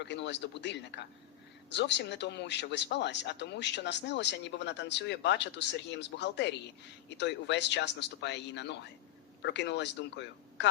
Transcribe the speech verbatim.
прокинулась до будильника. Зовсім не тому, що виспалась, а тому, що наснилося, ніби вона танцює бачату з Сергієм з бухгалтерії, і той увесь час наступає їй на ноги. Прокинулась думкою: